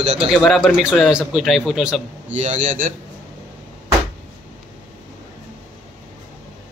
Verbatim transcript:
तो क्या बराबर मिक्स हो जाता है सब कुछ, ड्राई फ्रूट और सब। ये आ गया इधर